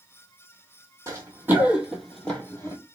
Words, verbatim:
(no speech)